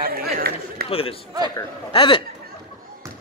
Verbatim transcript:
Look at this fucker. Evan!